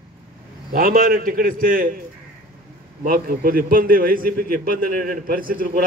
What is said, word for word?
Ramayana ticket ఇస్తే మాకు కొద్ది ఇబ్బంది, వైసీపీకి ఇబ్బంది అనేటువంటి పరిస్థితులు కూడా